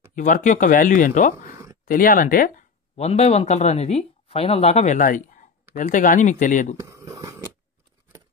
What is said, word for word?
ఈ వర్క్ యొక్క వాల్యూ ఏంటో తెలియాలంటే వన్ బై వన్ కలర్ అనేది ఫైనల్ దాకా వెళ్ళాలి, వెళ్తే కానీ మీకు తెలియదు.